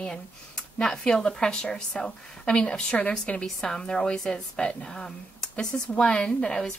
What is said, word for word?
and not feel the pressure. So, I mean, I'm sure there's going to be some. There always is, but um, this is one that I was